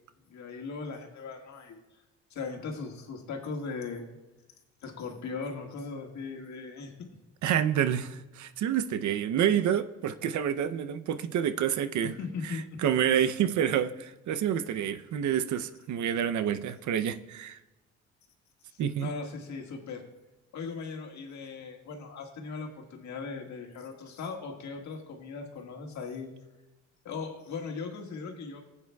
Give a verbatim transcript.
Y ahí luego la gente va, ¿no? Y se avienta sus, sus tacos de escorpión o cosas así de... Ándale. Sí me gustaría ir. No he ido porque la verdad me da un poquito de cosa que comer ahí, pero, pero sí me gustaría ir. Un día de estos voy a dar una vuelta por allá. No, Sí. no, sí, sí, súper. Oiga, compañero, y de, bueno, ¿has tenido la oportunidad de, de viajar a otro estado o qué otras comidas conoces ahí? O, bueno, yo considero que yo